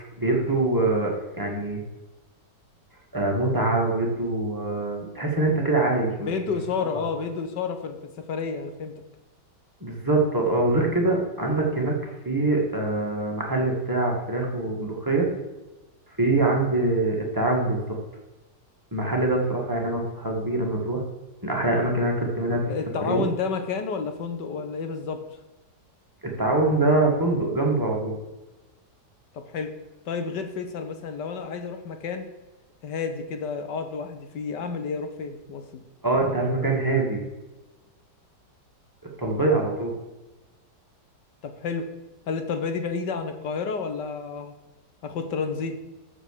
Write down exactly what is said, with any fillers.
بيدّوا آه، يعني آآ متعة، وبيدّوا آه، تحس إن أنت كده عايش بيدوا مش إثارة اه بيدوا إثارة في في السفرية، أنا فهمتك. بالضبط آه، وغير كده عندك هناك في آآ محل بتاع فراخ وملوخية في عند التعاون بالضبط. المحل ده بصراحة يعني أنا وصحابي لمّا بنروح من أحلى الأماكن اللي أنا أكلت منها في السفرية. التعاون ده مكان ولا فندق ولا ايه بالظبط؟ التعاون ده فندق جنبه على طول. طب حلو. طيب غير فيصل مثلا، لو انا عايز اروح مكان هادي كده اقعد لوحدي فيه، اعمل ايه؟ اروح فين في مصر؟ آه، أنت عايز مكان هادي، الطلبية على طول. طب حلو. هل الطلبية دي بعيدة عن القاهرة ولا اخد ترانزيت؟